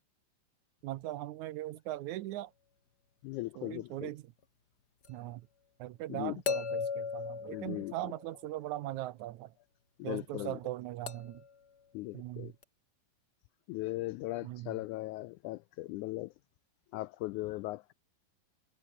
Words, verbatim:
मतलब हमने भी उसका ले लिया, बिल्कुल थोड़ी बिल्कुल। थोड़ी सी। हाँ, घर पे डांट हम्म, पड़ा था इसके कारण, लेकिन था हम्म, मतलब सुबह बड़ा मजा आता था दोस्तों के बिल्कुल साथ दौड़ने जाने में। हम्म, बिल्कुल। जो है बड़ा अच्छा हम्म। लगा यार बात कर, मतलब आपको जो है बात